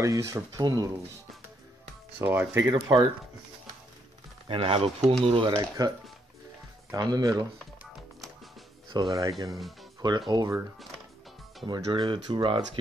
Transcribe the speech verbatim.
I use for pool noodles. So I take it apart, and I have a pool noodle that I cut down the middle so that I can put it over the majority of the two rods.